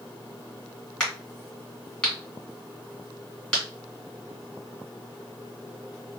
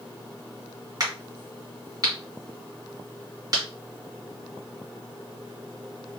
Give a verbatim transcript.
(no speech)